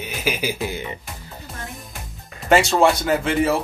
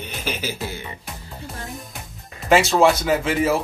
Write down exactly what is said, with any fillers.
Thanks for watching that video.